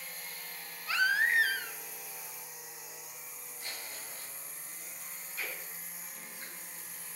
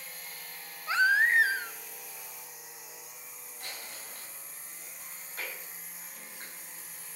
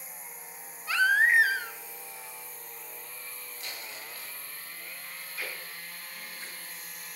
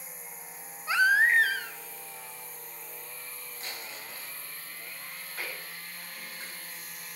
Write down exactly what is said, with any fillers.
(no speech)